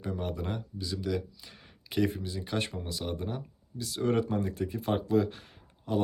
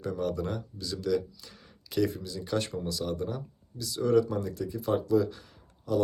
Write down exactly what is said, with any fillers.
etmeme adına, bizim de keyfimizin kaçmaması adına biz öğretmenlikteki farklı